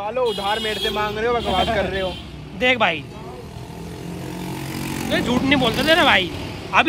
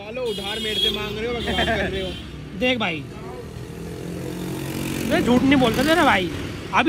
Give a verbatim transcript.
लो उधार मेरे से मांग रहे हो, बकवास कर रहे हो। देख भाई, मैं झूठ नहीं बोलता तेरा भाई।